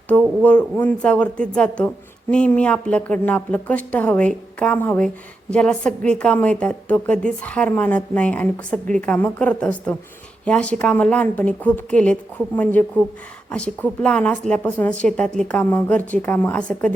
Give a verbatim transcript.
तो वर उंचावरतीच जातो. नेहमी आपल्याकडनं आपलं कष्ट हवे, काम हवे. ज्याला सगळी कामं येतात तो कधीच हार मानत नाही आणि सगळी कामं करत असतो. हे अशी कामं लहानपणी खूप केलेत, खूप म्हणजे खूप. अशी खूप लहान असल्यापासूनच शेतातली कामं, घरची कामं असं कधी